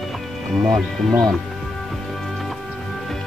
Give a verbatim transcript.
Come on, come on.